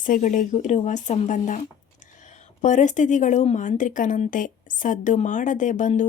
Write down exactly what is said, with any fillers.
ಸೆಗಳಿಗೂ ಇರುವ ಸಂಬಂಧ. ಪರಿಸ್ಥಿತಿಗಳು ಮಾಂತ್ರಿಕನಂತೆ ಸದ್ದು ಮಾಡದೆ ಬಂದು